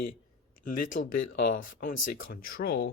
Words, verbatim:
little bit of, I wouldn't say control,